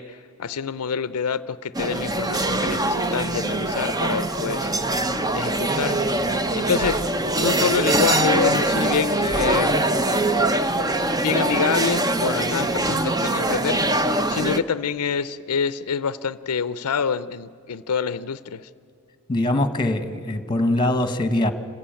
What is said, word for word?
haciendo modelos de datos que te den la información que necesitas realizar para poder ejecutar. Entonces, no todo el lenguaje es así bien, eh, bien amigable para las personas que entender, sino que también es, es, es bastante usado en, en, en todas las industrias. Digamos que, eh, por un lado, sería